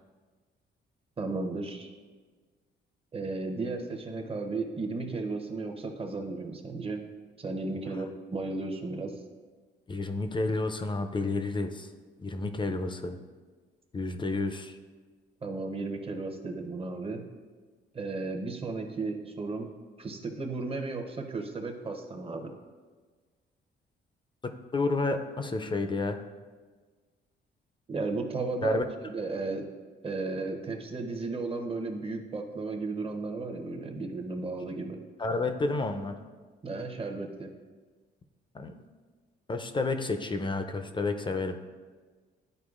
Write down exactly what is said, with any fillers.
Tamamdır. Ee, diğer seçenek abi irmik helvası mı yoksa kazandibi mi sence? Sen irmik helva bayılıyorsun biraz. İrmik helvasına beliririz. İrmik helvası. Yüzde yüz. Tamam irmik helvası dedim buna abi. Ee, bir sonraki sorum fıstıklı gurme mi yoksa köstebek pasta mı abi? Fıstıklı gurme nasıl bir şeydi ya? Yani bu tavada Şerbet. şöyle, e, e, tepside dizili olan böyle büyük baklava gibi duranlar var ya böyle birbirine bağlı gibi. Şerbetli değil mi onlar? Ha, şerbetli. Hani köstebek seçeyim ya. Köstebek severim.